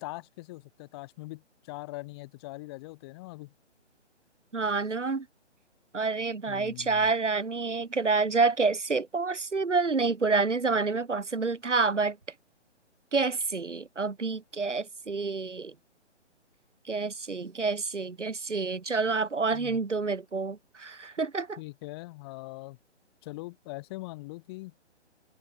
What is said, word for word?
ताश कैसे हो सकता है? ताश में भी चार रानी है तो चार ही राजा होते हैं ना वहाँ भी। हाँ ना। अरे भाई, हम्म। चार रानी एक राजा कैसे पॉसिबल? नहीं, पुराने जमाने में पॉसिबल था, बट कैसे? अभी कैसे? कैसे कैसे कैसे? चलो, आप और हम्म, हिंट दो मेरे को। ठीक है। हाँ, चलो ऐसे मान लो कि